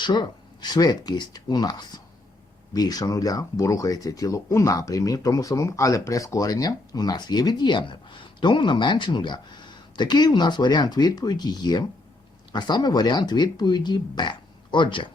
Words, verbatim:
Якщо швидкість у нас більше нуля, бо рухається тіло у напрямі, тому самому, але прискорення у нас є від'ємним, тому воно менше нуля. Такий у нас варіант відповіді є, а саме варіант відповіді Б. Отже,